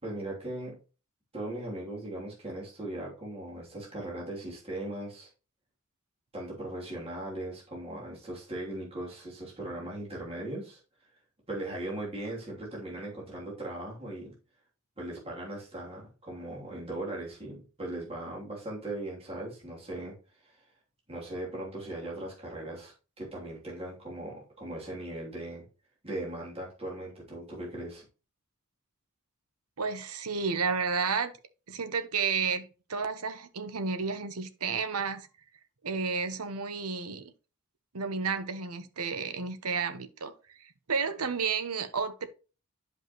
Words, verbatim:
Pues mira que todos mis amigos, digamos que han estudiado como estas carreras de sistemas, tanto profesionales como a estos técnicos, estos programas intermedios, pues les ha ido muy bien, siempre terminan encontrando trabajo y pues les pagan hasta como en dólares y pues les va bastante bien, ¿sabes? No sé, no sé de pronto si hay otras carreras que también tengan como, como ese nivel de, de demanda actualmente. ¿Tú, tú qué crees? Pues sí, la verdad, siento que todas esas ingenierías en sistemas eh, son muy dominantes en este, en este ámbito. Pero también